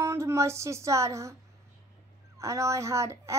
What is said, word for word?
My sister and I had